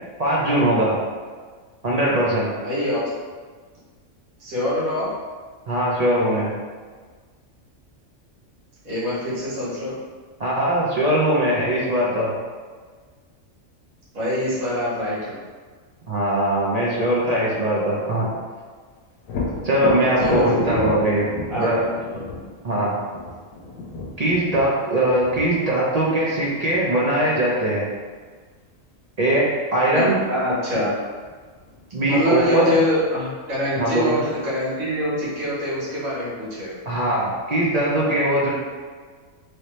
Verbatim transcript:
पाँच जून होगा hundred percent. नहीं श्योर हो? हाँ श्योर हूँ मैं। एक बार फिर से सोच लो। हाँ हाँ श्योर हूँ मैं इस बार तो। भाई इस बार आप राइट हो। हाँ मैं श्योर था इस बार तो। हाँ चलो मैं आपको पूछता हूँ अभी। हाँ किस धातु किस धातु के सिक्के बनाए जाते हैं? ए आयरन। अच्छा B copper. Currency note currency जो सिक्के होते हैं उसके बारे में पूछे। हाँ किस धातु के वो जो